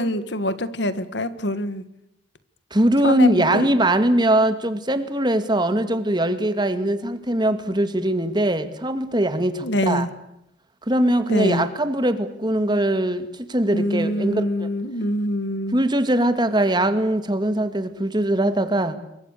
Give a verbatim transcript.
좀 어떻게 해야 될까요? 불을 불은 양이 많으면 좀 센 불로 해서 어느 정도 열기가 있는 상태면 불을 줄이는데 처음부터 양이 적다. 네. 그러면 그냥 네. 약한 불에 볶는 걸 추천드릴게요. 음, 웬 그러면 음. 불 조절하다가 양 적은 상태에서 불 조절하다가